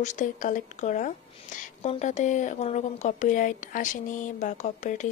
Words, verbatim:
source থেকে collect করা, কোনটাতে কোনো রকম কপিরাইট আসেনি বা কপিরাইট